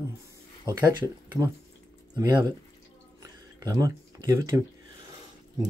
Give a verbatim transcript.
I'll catch it. Come on. Let me have it. Come on. Give it to me.